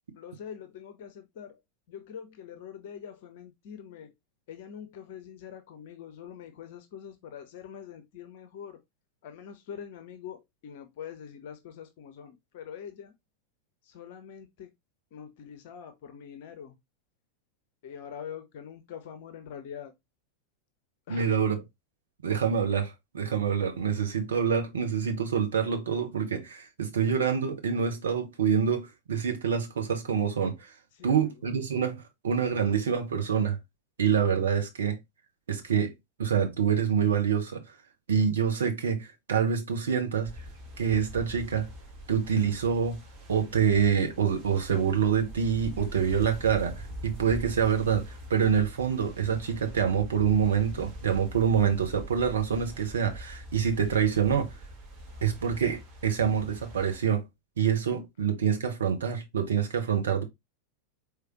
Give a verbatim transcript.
Lo sé y lo tengo que aceptar. Yo creo que el error de ella fue mentirme. Ella nunca fue sincera conmigo, solo me dijo esas cosas para hacerme sentir mejor. Al menos tú eres mi amigo y me puedes decir las cosas como son. Pero ella solamente me utilizaba por mi dinero. Y ahora veo que nunca fue amor en realidad. Ay, Laura, déjame hablar, déjame hablar. Necesito hablar, necesito soltarlo todo porque estoy llorando y no he estado pudiendo decirte las cosas como son. Tú Sí, eres una, una grandísima persona y la verdad es que, es que, o sea, tú eres muy valiosa y yo sé que tal vez tú sientas que esta chica te utilizó o te, o, o se burló de ti o te vio la cara y puede que sea verdad, pero en el fondo esa chica te amó por un momento, te amó por un momento, sea por las razones que sea, y si te traicionó, es porque ese amor desapareció, y eso lo tienes que afrontar, lo tienes que afrontar